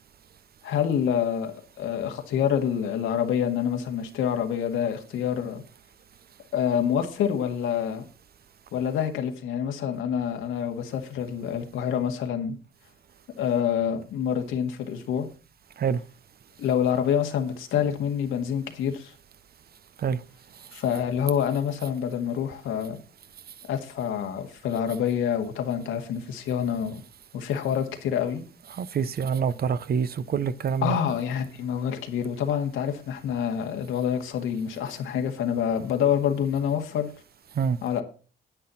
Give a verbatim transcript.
هل آه، آه، اختيار ال- العربية ان انا مثلا اشتري عربية ده اختيار آه، موفر ولا ولا ده هيكلفني؟ يعني مثلا انا انا لو بسافر ال- القاهرة مثلا آه، مرتين في الاسبوع، حلو. لو العربية مثلا بتستهلك مني بنزين كتير، حلو. فاللي هو انا مثلا بدل ما اروح آه، ادفع في العربية، وطبعا انت عارف ان في صيانة وفي حوارات كتير قوي. آه، في صيانة وتراخيص وكل الكلام ده. اه يعني موال كبير، وطبعا انت عارف ان احنا الوضع الاقتصادي مش احسن حاجة، فانا ب- بدور برضو ان انا اوفر مم. على